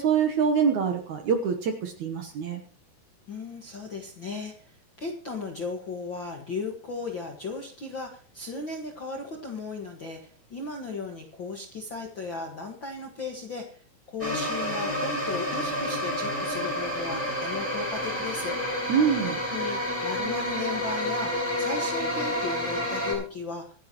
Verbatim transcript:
そういう表現があるかよくチェックしていますね。うん、そうですね。ペットの情報は流行や常識が数年で変わることも多いので、今のように公式サイトや団体のページで更新や根拠を意識してチェックする方法はとても効果的です。うん。特に〇〇年版や最新研究といった表記は